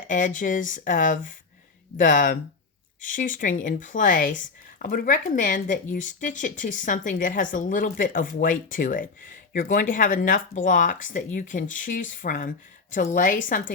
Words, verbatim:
edges of the shoestring in place, I would recommend that you stitch it to something that has a little bit of weight to it. You're going to have enough blocks that you can choose from to lay something